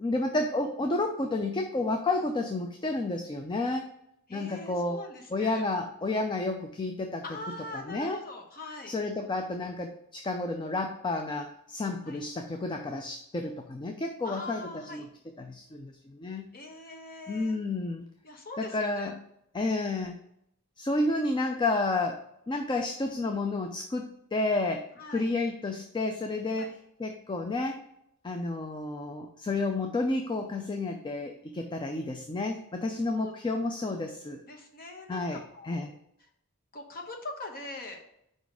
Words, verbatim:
で、また、お驚くことに結構若い子たちも来てるんですよね。なんかへえ、そうなんこう、ですね。親が親がよく聴いてた曲とああ、かね。なるほど、はい。それとか、あとなんか近頃のラッパーがサンプはい。ルした曲だから知ってるとかね、結構若い子たああ、はい。ちも来てたりするんですよね。えうえ。ーん。いや、そうだですよね。からええ、そういう風になんかなんか一つのものを作って、クはい。リエイトして、それはい。で結構ね、あの、それをもとにこう稼げていけたらいいですね。私の目そう標もそうです。ですね。なんはい、えかこう、え。こう株とかで